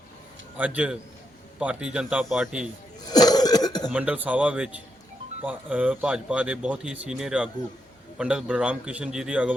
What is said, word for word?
ਅੱਜ ਭਾਰਤੀ ਜਨਤਾ ਪਾਰਟੀ ਮੰਡਲ ਸਾਵਾ ਵਿੱਚ ਭਾਜਪਾ ਦੇ ਬਹੁਤ ਹੀ ਸੀਨੀਅਰ ਆਗੂ ਪੰਡਿਤ ਬਲਰਾਮ ਕ੍ਰਿਸ਼ਨ ਜੀ ਦੀ